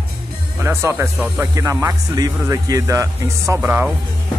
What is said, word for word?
Olha só, pessoal, tô aqui na Max Livros aqui da, em Sobral.